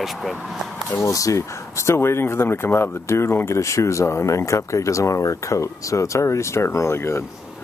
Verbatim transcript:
But and we'll see. Still waiting for them to come out. The dude won't get his shoes on, and Cupcake doesn't want to wear a coat. So it's already starting really good.